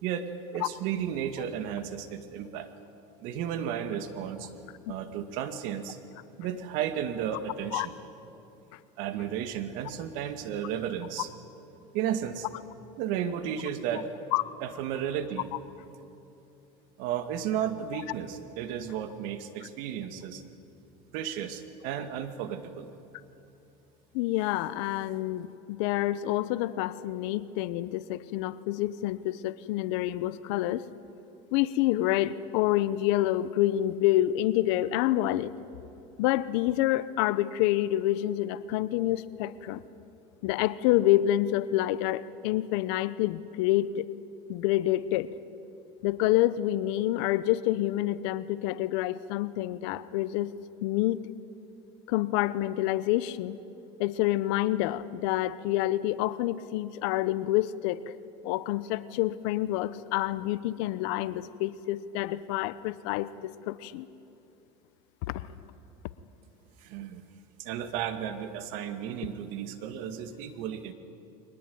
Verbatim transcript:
Yet, its fleeting nature enhances its impact. The human mind responds uh, to transience with heightened uh, attention, admiration, and sometimes uh, reverence. In essence, the rainbow teaches that ephemerality uh, is not weakness, it is what makes experiences precious and unforgettable. Yeah, and there's also the fascinating intersection of physics and perception in the rainbow's colors. We see red, orange, yellow, green, blue, indigo, and violet. But these are arbitrary divisions in a continuous spectrum. The actual wavelengths of light are infinitely grad- gradated. The colors we name are just a human attempt to categorize something that resists neat compartmentalization. It's a reminder that reality often exceeds our linguistic or conceptual frameworks, and beauty can lie in the spaces that defy precise description. And the fact that we assign meaning to these colors is equally important.